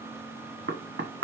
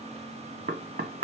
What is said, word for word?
(no speech)